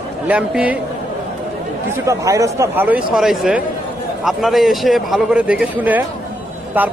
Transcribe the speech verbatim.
lumpy কিছুটা ভাইরাসটা ভালোই ছড়াইছে, আপনারা এসে ভালো করে দেখে শুনে